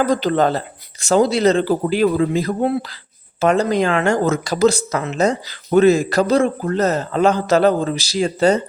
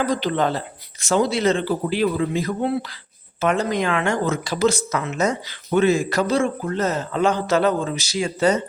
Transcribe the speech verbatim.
காபத்துல்லால சவுதியில் இருக்கக்கூடிய ஒரு மிகவும் பழமையான ஒரு கபர்ஸ்தானில் ஒரு கபருக்குள்ளே அல்லாஹ் தஆலா ஒரு விஷயத்தை